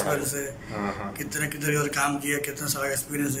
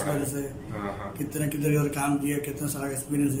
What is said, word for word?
घर से, कितने किधर उधर काम किया, कितना सारा एक्सपीरियंस